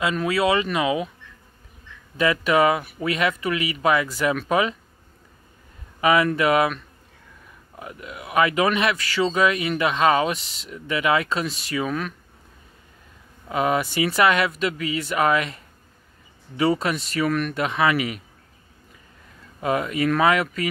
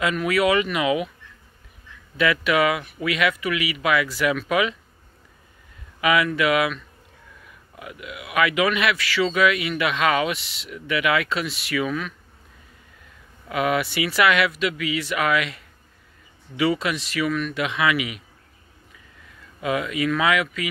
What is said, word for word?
and we all know that uh, we have to lead by example, and uh, I don't have sugar in the house that I consume. Uh, since I have the bees, I do consume the honey. Uh, in my opinion,